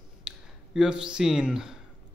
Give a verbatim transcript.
You have seen